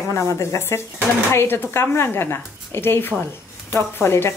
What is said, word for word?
যেমন আমাদের গাছের ভাই এটা তো কামরাঙ্গা না, এটাই ফল, টক ফল, এটা